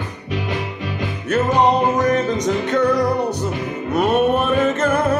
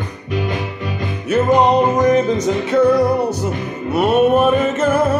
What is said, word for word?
You're all ribbons and curls, oh what a girl.